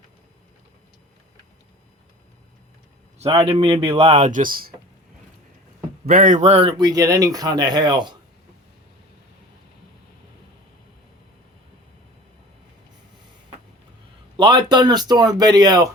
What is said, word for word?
Sorry, I didn't mean to be loud. Just very rare that we get any kind of hail. Live thunderstorm video.